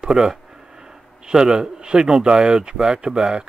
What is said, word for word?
put a set of signal diodes back to back